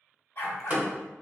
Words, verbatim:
(no speech)